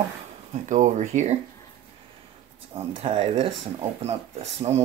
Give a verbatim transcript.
I go over here, let's untie this and open up the snowmobile.